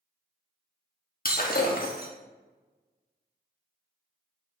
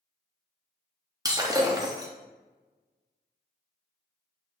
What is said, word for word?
(no speech)